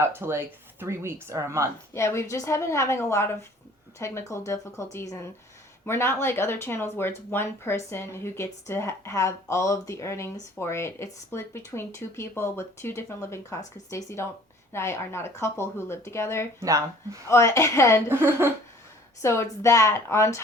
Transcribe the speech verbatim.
out to like three weeks or a month. Yeah, we've just have been having a lot of technical difficulties, and we're not like other channels where it's one person who gets to ha- have all of the earnings for it. It's split between two people with two different living costs, because Stacey don't and I are not a couple who live together. No. Uh, and so it's that on top